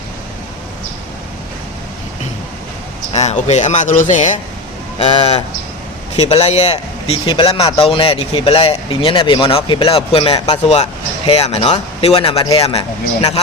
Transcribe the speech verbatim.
အာโอเคအမှဆိုလို့ဆိုရင်အဲခေပလက်ရဲ့ဒီခေပလက်မှာသုံးတဲ့ဒီခေပလက်ဒီမျက်နှာပြင်ပေါ့နော်ခေပလက်ကိုဖွင့်မဲ့ password ထည့်ရမယ်နော်တိဝက်နံပါတ်ထည့်ရမယ်နှစ်ခါ